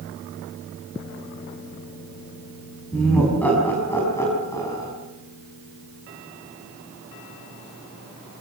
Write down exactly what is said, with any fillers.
(no speech)